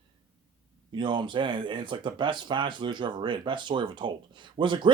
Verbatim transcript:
You know what I'm saying? And it's like the best fantasy literature ever written, best story ever told. Was it great?